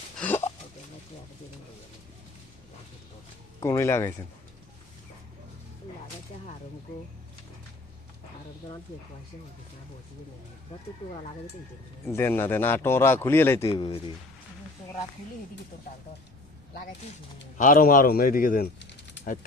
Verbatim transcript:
কোনই লাগাইছেন? লাগাইছে হারমকো দেন না দেন টোরা খুলিয়ে লাইতে হইবে হারম হারম এইদিকে দেন।